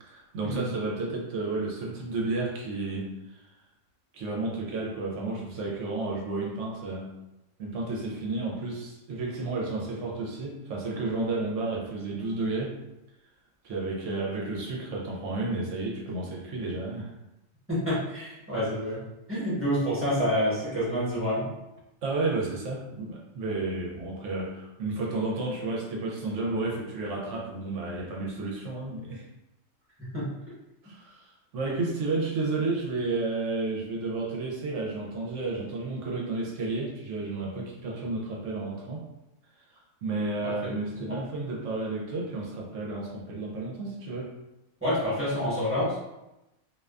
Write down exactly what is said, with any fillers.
Donc ça, ça va peut-être être, heu, ouais, le seul type de bière qui qui vraiment te cale, quoi. Enfin, moi, je trouve ça écœurant, heu, je bois une pinte, heu, une pinte et c'est fini. En plus, effectivement, elles sont assez fortes aussi. Enfin, celle que je vendais à mon bar, elle faisait douze degrés. Puis avec, heu, avec le sucre, t'en prends une et ça y est, tu commences à être cuit déjà. Ouais, c'est vrai. douze ça c'est quasiment du rhum. Ah ouais, bah, c'est ça. Bah, mais bon, après, heu, une fois de temps en temps, tu vois, si tes potes ils sont déjà bourrés, faut que tu les rattrapes. Bon, bah, y a pas mille solutions, hein, mais bah, écoute Steven, je suis désolé, je vais, heu, je vais devoir te laisser là. J'ai entendu, heu, j'ai entendu mon coloc dans l'escalier, puis je j'aimerais pas qu'il perturbe notre appel en rentrant. Mais, heu, Parfait. mais c'était vraiment fun de parler avec toi, puis on se rappelle on se rappelle dans pas longtemps si tu veux. Ouais, c'est parfait ça, on se relance.